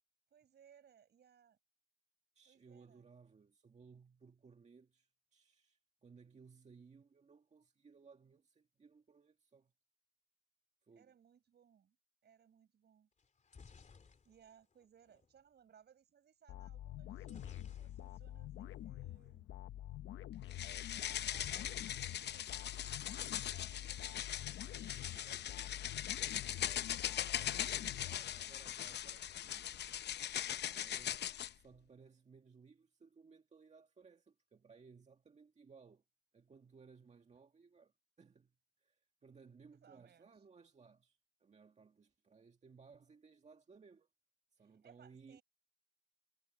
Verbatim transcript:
Pois era, yeah, pois Eu era. adorava, sou maluco por cornetos. Quando aquilo saiu, eu não conseguia ir a lado nenhum sem pedir um corneto só. Era Fogo. muito bom, era muito bom. Yeah, pois era. Já não me lembrava disso, mas isso há em algumas assim, zonas em Agora aquela parte que dizes que a praia é, só te parece menos livre se a tua mentalidade for essa, porque a praia é exatamente igual a quando tu eras mais nova e agora. Portanto, que, mesmo que mais tu ou aches, ah, menos. não há gelados. A maior parte das praias tem bares e tem gelados na mesma. Só não estão Epá, sim, ali.